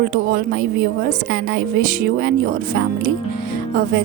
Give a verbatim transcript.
to all my viewers, and I wish you and your family a very